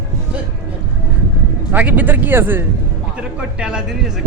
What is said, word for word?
রাকিব ভিতরে কি আছে? ভিতরে কই টেলা জিনিস আছে,